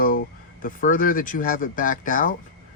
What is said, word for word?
So the further that you have it backed out,